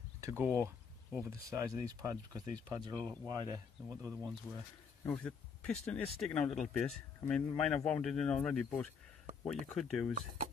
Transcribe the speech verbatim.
to go over the size of these pads, because these pads are a little wider than what the other ones were. Now if the piston is sticking out a little bit, I mean mine have wound it in already, but what you could do is